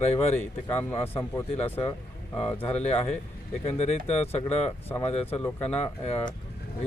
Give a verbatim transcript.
रविवारी ते काम संपवतील असं झालेले आहे। एकंदरीत सगळं समाजाच्या लोकांना